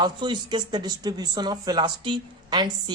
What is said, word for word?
Also sketch the distribution of velocity and shape